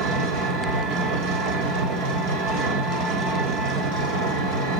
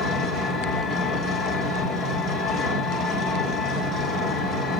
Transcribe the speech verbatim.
(no speech)